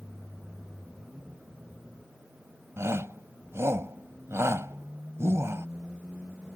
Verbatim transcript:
(no speech)